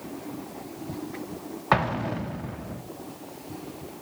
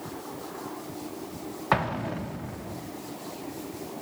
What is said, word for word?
(no speech)